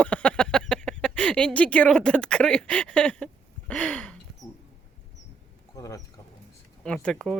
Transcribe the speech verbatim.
Він тільки рот відкрив. Квадратика повністю. Отакого.